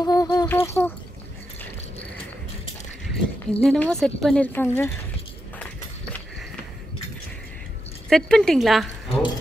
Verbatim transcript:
ஓஹோ, என்னென்னமோ செட் பண்ணியிருக்காங்க. செட் பண்ணிட்டீங்களா?